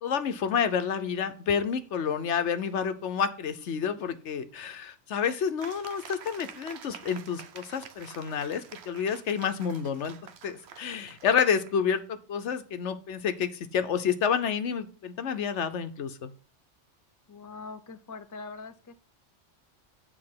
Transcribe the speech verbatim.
Toda mi forma de ver la vida, ver mi colonia, ver mi barrio, cómo ha crecido, porque, o sea, a veces no, no, estás tan metida en tus en tus cosas personales que te olvidas que hay más mundo, ¿no? Entonces, he redescubierto cosas que no pensé que existían, o si estaban ahí, ni me cuenta me había dado incluso. Guau, qué fuerte. La verdad es que